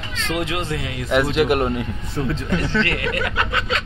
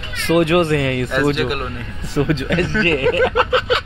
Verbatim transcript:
सोजो से हैं ये, सोजो कॉलोनी, सोजो एसजे